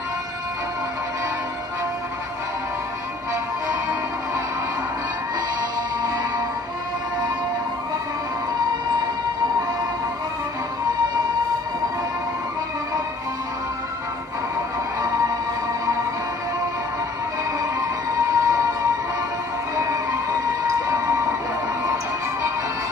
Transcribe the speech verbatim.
(no speech)